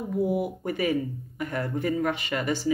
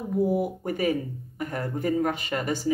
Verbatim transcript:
war within, I heard, within Russia. There's an